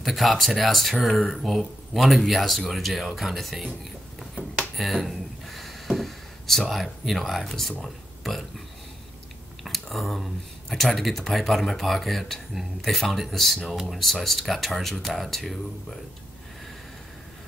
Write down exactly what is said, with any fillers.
the cops had asked her, well, one of you has to go to jail kind of thing. And so I, you know, I was the one. But um, I tried to get the pipe out of my pocket, and they found it in the snow, and so I got charged with that too. But